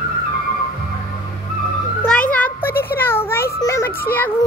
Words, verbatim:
guys आपको दिख रहा होगा इसमें मछलियां